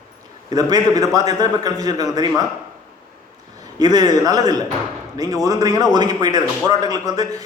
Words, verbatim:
இதை பேத்து இதை பார்த்து எத்தனை பேர் கன்ஃபியூஷன் இருக்காங்க தெரியுமா? இது நல்லதில்லை. நீங்கள் ஒதுங்குறீங்கன்னா ஒதுங்கி போயிட்டே இருங்க. போராட்டங்களுக்கு வந்து